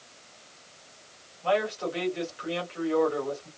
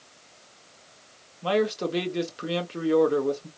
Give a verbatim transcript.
Myers obeyed this peremptory order with